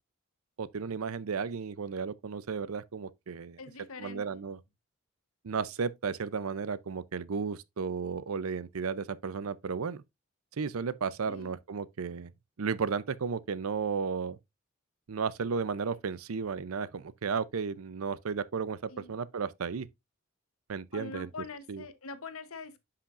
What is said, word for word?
O tiene una imagen de alguien y cuando ya lo conoce de verdad es como que de Es cierta manera diferente. no no acepta de cierta manera como que el gusto o la identidad de esa persona, pero bueno, sí, suele pasar, ¿no? Sí, Es como que lo importante es como que no no hacerlo de manera ofensiva ni nada, es como que, ah, okey, no estoy de acuerdo con esta sí. persona, pero hasta ahí, ¿me O entiendes? no Entonces sí. ponerse no ponerse a dis